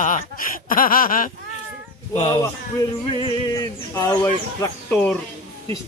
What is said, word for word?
Wawa, Werwin, away, traktor.